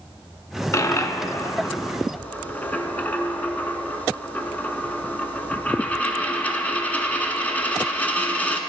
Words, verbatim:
(no speech)